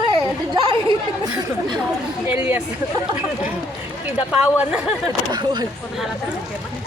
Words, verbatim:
Eh, si Jai. Elias. Kidapawan. Kidapawan.